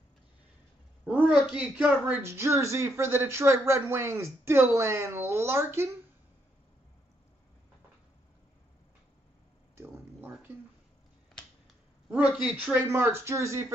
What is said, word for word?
Rookie coverage jersey for the Detroit Red Wings, Dylan Larkin. Dylan Larkin. Rookie trademarks jersey for